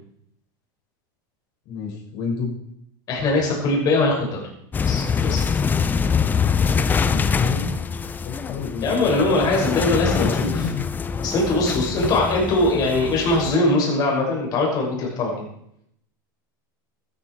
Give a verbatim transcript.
ماشي، وانتوا؟ احنا هنكسب كل الباقي وهناخد الدوري. بس بس يا عم ولا هو ولا حاجه، صدقني لسه هنشوف. بس انتوا بصوا بصوا انتوا انتوا يعني مش محظوظين الموسم ده عامه، انتوا عملتوا مجهود يحترم يعني.